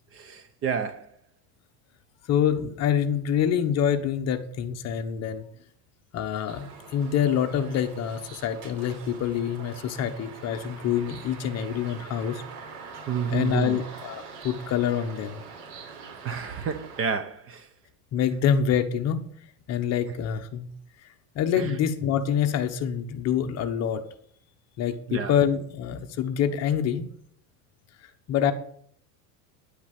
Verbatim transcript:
Yeah. So I re- really enjoy doing that things. And then uh, in there are a lot of like uh, society, like people living in my society, so I should go in each and every one house and I'll Mm-hmm. uh, put color on them, Yeah. make them wet, you know. And like uh, and like this naughtiness I should do a lot. Like Yeah. people uh, should get angry, but I